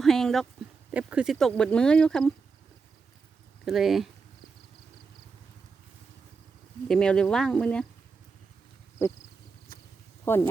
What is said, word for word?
แห้งดอกแต่คือสิตกเบิดมืออยู่ครับก็เลยเดี๋ยวแมวเลยว่างมื้อเนี้ยพ่น